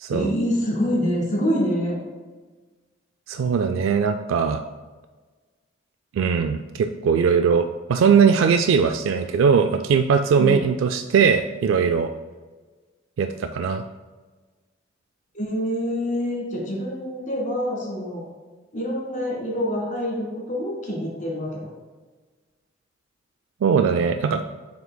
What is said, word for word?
そう。ええ、すごいね、すごいね。そうだね、なんか、うん、結構いろいろ、まあ、そんなに激しいはしてないけど、まあ、金髪をメインうん。としていろいろやってたかな。ええ、じゃあ自分では、その、いろんな色が入ることも気に入っているわけだ。そうだね。なんか